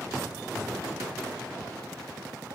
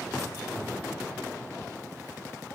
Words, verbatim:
(no speech)